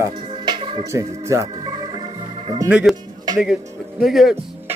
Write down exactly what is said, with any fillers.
We'll change the topic. And niggas, niggas, niggas.